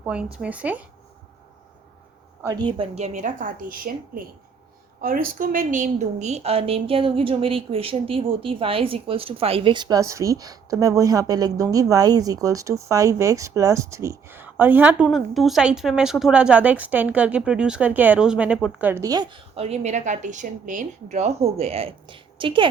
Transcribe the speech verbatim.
Points में से, और ये बन गया मेरा कार्टेशियन प्लेन। और इसको मैं नेम दूंगी, नेम क्या दूंगी, जो मेरी इक्वेशन थी वो थी y is equals to five x plus three, तो मैं वो यहाँ पे लिख दूंगी y is equals to five x plus three. और यहाँ टू टू साइड्स में मैं इसको थोड़ा ज़्यादा एक्सटेंड करके प्रोड्यूस करके एरोज मैंने पुट कर दिए, और ये मेरा कार्टेशियन प्लेन ड्रॉ हो गया है। ठीक है,